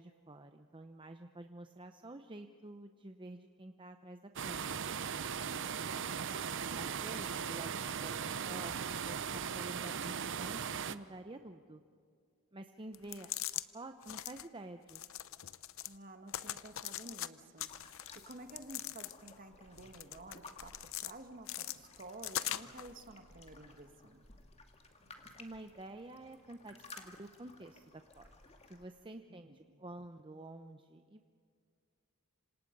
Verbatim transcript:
de fora, então a imagem pode mostrar só o jeito de ver de quem tá atrás da câmera. Às vezes, do lado de fora da foto, a colorização mudaria tudo, mas quem vê a foto não faz ideia disso. Ah, não tinha pensado nisso. E como é que a gente pode tentar entender melhor o que está por trás de uma foto story e como que é isso na primeira impressão? Uma ideia é tentar descobrir o contexto da foto. Se você entende quando, onde e